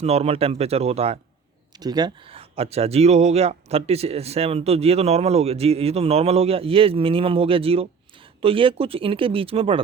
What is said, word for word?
Normal temperature होता है, ठीक है। अच्छा जीरो हो गया, थर्टी सेवन, तो ये तो नॉर्मल हो गया, जी ये तो नॉर्मल हो गया, ये मिनिमम हो गया जीरो। तो ये कुछ इनके बीच में पड़